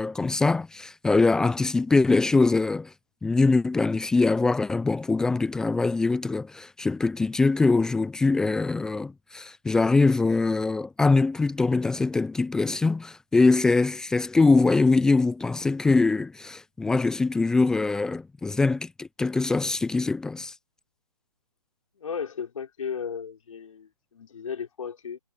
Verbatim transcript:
comme ça, euh, anticiper les choses, euh, mieux me planifier, avoir un bon programme de travail et autres. Je peux te dire qu'aujourd'hui, euh, j'arrive euh, à ne plus tomber dans cette dépression. Et c'est, c'est ce que vous voyez, oui, et vous pensez que moi, je suis toujours euh, zen, que- que- quel que soit ce qui se passe. Ouais, c'est vrai que euh, j'ai- je me disais des fois que